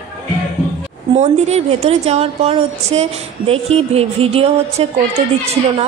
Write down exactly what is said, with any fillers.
মন্দিরের ভেতরে যাওয়ার পর হচ্ছে দেখি ভিডিও হচ্ছে করতে দিচ্ছিল না,